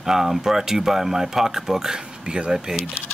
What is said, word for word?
Um, brought to you by my pocketbook because I paid